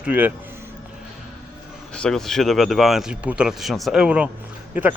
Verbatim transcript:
Czuję, z tego co się dowiadywałem, półtora tysiąca euro. I tak